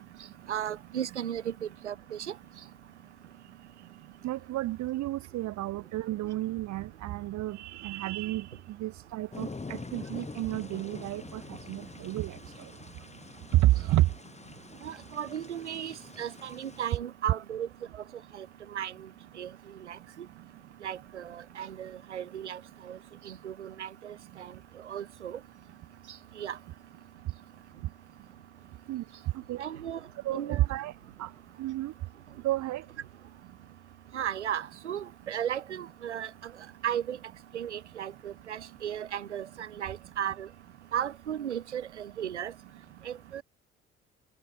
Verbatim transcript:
Uh, please, can you repeat your question? Like, what do you say about uh, loneliness and uh, having this type of activities in your daily life or having a healthy lifestyle? Uh, according to me, s- uh, spending time outdoors also help the mind stay relaxed, like uh, and uh, healthy lifestyles improve your mental strength also. Yeah, Hmm. Okay, and uh, so in if uh, I uh, mhm. Go ahead. Ah, yeah. So, uh, like, um, uh, uh, I will explain it like uh, fresh air and uh, sunlight are powerful nature uh, healers. Like, uh,